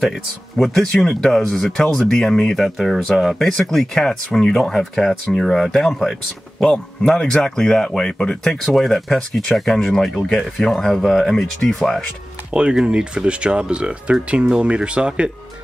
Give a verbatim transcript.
States. What this unit does is it tells the D M E that there's uh, basically cats when you don't have cats in your uh, downpipes. Well, not exactly that way, but it takes away that pesky check engine light you'll get if you don't have uh, M H D flashed. All you're going to need for this job is a thirteen millimeter socket,